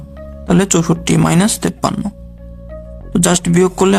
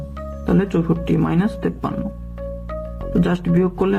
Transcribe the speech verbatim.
তাহলে চৌষট্টি মাইনাস তেপ্পান্ন, তো জাস্ট বিয়োগ করলে